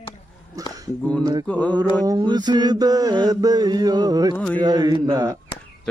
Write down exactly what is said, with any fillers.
गुण को रंग से दे दियो